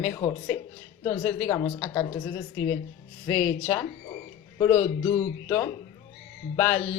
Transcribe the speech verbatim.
mejor, ¿sí? Entonces, digamos, acá entonces escriben fecha, producto, valor.